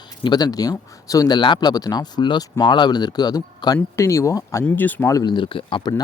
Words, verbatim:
இங்கே பார்த்தா தெரியும். ஸோ இந்த லேப்பில் பார்த்தீங்கன்னா ஃபுல்லாக ஸ்மாலாக விழுந்திருக்கு. அதுவும் கண்டினியூவாக அஞ்சு ஸ்மால் விழுந்திருக்கு. அப்படின்னா